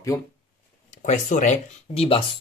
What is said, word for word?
Questo re di bastoni